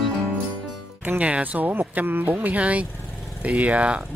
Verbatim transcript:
Căn nhà số một trăm bốn mươi hai thì